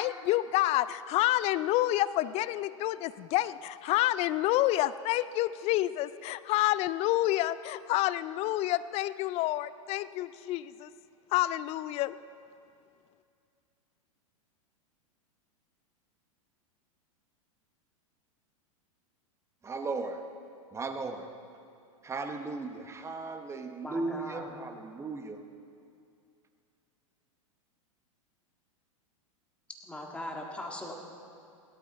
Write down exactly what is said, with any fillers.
Thank you, God. Hallelujah, for getting me through this gate. Hallelujah. Thank you, Jesus. Hallelujah. Hallelujah. Thank you, Lord. Thank you, Jesus. Hallelujah. My Lord. My Lord. Hallelujah. Hallelujah. Hallelujah. My God, Apostle